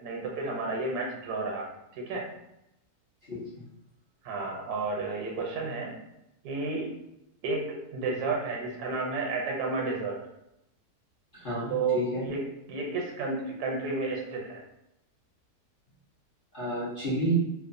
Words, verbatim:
नहीं तो फिर हमारा ये मैच ड्रॉ रहा। ठीक है, ठीक है। हाँ, और ये क्वेश्चन है कि एक डेजर्ट है जिसका नाम है एटाकामा डेजर्ट। हाँ, तो ठीक है। ये ये किस कंट्री कंट्री में स्थित है? चिली।